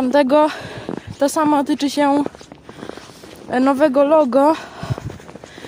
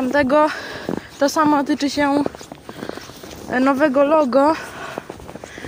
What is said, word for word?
Tego to samo tyczy się nowego logo